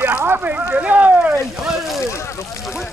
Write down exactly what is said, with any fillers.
Ja, Mensch,